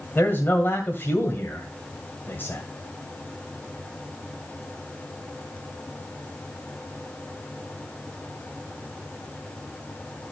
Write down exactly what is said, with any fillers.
There is no lack of fuel here, they said.